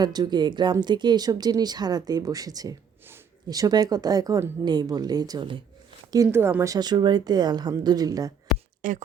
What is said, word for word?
যুগে গ্রাম থেকে এসব জিনিস হারাতেই বসেছে। এসব একতা এখন নেই বললেই চলে। কিন্তু আমার শ্বশুরবাড়িতে আলহামদুলিল্লাহ এখন